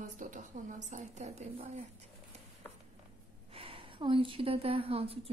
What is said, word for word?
Odaqlanan sahitlərdə ibarətdir. on ikidə də hansı